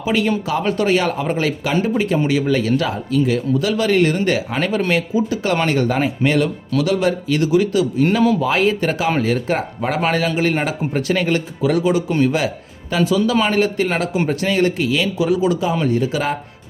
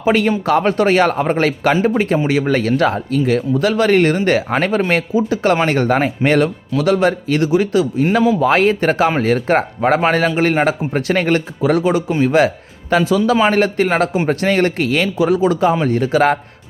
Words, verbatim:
அப்படியும் காவல்துறையால் அவர்களை கண்டுபிடிக்க முடியவில்லை என்றால் இங்கு முதல்வரில் இருந்து அனைவருமே கூட்டுக்களவாணிகள் தானே. மேலும் முதல்வர் இது குறித்து இன்னமும் வாயே திறக்காமல் இருக்கிறார். வட மாநிலங்களில் நடக்கும் பிரச்சனைகளுக்கு குரல் கொடுக்கும் இவர் தன் சொந்த மாநிலத்தில் நடக்கும் பிரச்சனைகளுக்கு ஏன் குரல் கொடுக்காமல் இருக்கிறார்?